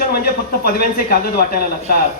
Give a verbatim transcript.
म्हणजे फक्त पदव्यांचे कागद वाटायला लागतात.